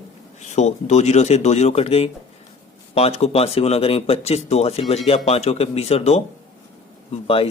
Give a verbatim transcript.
सौ, दो जीरो से दो जीरो कट गई, पाँच को पाँच से गुना करेंगे पच्चीस, दो हासिल बच गया, पाँचों के बीस और दो बाईस